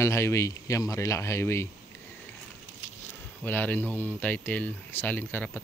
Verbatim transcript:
Highway, yan Marilac Highway. Wala rin hong title, salin karapat